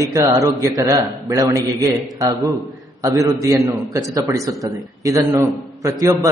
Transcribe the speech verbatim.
ಅಧಿಕ ಆರೋಗ್ಯಕರ ಬೆಳವಣಿಗೆಗೆ ಹಾಗೂ ಅಭಿವೃದ್ಧಿಯನ್ನು ಖಚಿತಪಡಿಸುತ್ತದೆ. ಇದನ್ನು ಪ್ರತಿಯೊಬ್ಬ